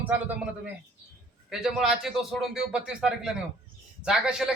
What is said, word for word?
चालू तर म्हणा तुम्ही त्याच्यामुळे आजची तो सोडून देऊ बत्तीस तारखेला नेऊ जागा शिल्लक